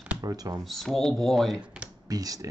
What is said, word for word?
Rotom. Swole boy. Beast